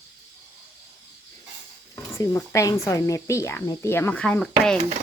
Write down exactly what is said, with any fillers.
ซื้อหมักแตงซอยเมเตียเมเตียมาขายหมักแตง